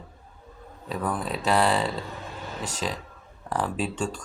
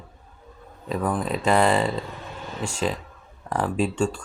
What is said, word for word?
এবং এটা এসে বিদ্যুৎ